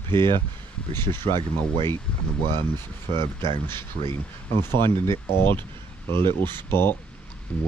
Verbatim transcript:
here, but it's just dragging my weight and the worms further downstream. I'm finding it odd, a little spot